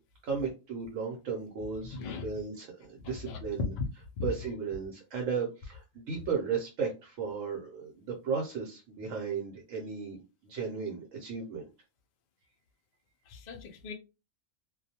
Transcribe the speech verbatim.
commit to long term goals builds uh, discipline, perseverance, and a deeper respect for the process behind any genuine achievement. Such experience